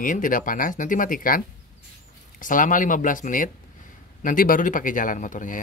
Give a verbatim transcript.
Ingin tidak panas, nanti matikan selama lima belas menit, nanti baru dipakai jalan motornya ya.